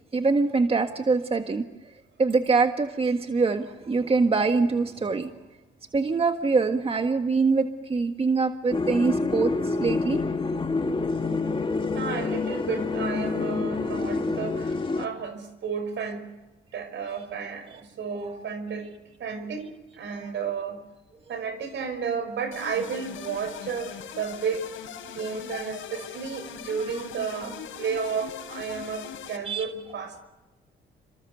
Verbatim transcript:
even in fantastical setting. If the character feels real, you can buy into a story. Speaking of real, have you been with keeping up with any sports lately? Ah, a little bit. I am uh, not uh, sport fan, uh, fan, so fanatic, fanatic and uh, fanatic, and uh, but I will watch uh, the big games, and especially during the playoffs. I am a casual fast